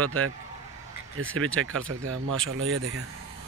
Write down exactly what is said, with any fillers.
होता है, इससे भी चेक कर सकते हैं माशाल्लाह। ये देखें